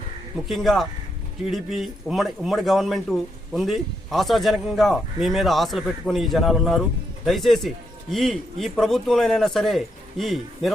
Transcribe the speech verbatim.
ముఖ్యంగా టీడీపీ ఉమ్మడి ఉమ్మడి గవర్నమెంట్ ఉంది. ఆశాజనకంగా మీ మీద ఆశలు పెట్టుకుని ఈ జనాలు ఉన్నారు. దయచేసి ఈ ఈ ప్రభుత్వంలోనైనా సరే ఈ